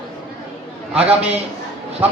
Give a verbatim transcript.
আগামী